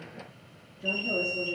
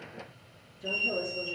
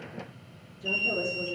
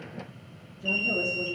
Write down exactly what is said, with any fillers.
John Hillis was